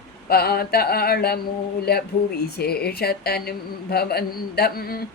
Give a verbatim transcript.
പാതാളമൂലഭുവിശേഷതനും ഭവന്തം